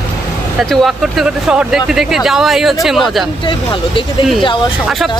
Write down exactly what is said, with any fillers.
আচ্ছা, ওয়াক করতে করতে শহর দেখতে দেখতে যাওয়াই হচ্ছে মজা। ভালো দেখে দেখে যাওয়া আর সব